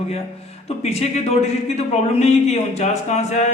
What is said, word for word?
हो गया। तो पीछे के दो डिजिट की तो प्रॉब्लम नहीं है कि उनचास कहाँ से आया